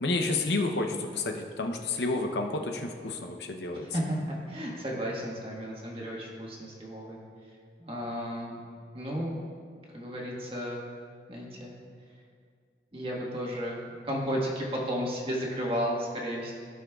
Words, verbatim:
Мне еще сливы хочется посадить, потому что сливовый компот очень вкусно вообще делается. Согласен с вами, на самом деле очень вкусно сливовый. А, ну, как говорится, знаете, я бы тоже компотики потом себе закрывал, скорее всего.